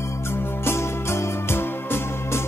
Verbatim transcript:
(no speech)